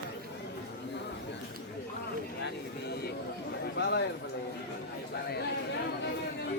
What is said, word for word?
Balayan pala yan. Balayan.